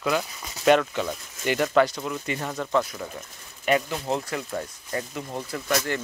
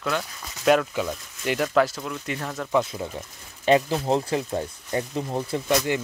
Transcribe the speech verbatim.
করা parrot colour, এটার প্রাইসটা পড়বে তিন হাজার পাঁচশো টাকা, একদম হোলসেল প্রাইস, একদম হোলসেল প্রাইসে